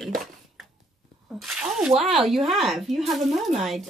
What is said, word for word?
Oh wow, you have. You have a mermaid.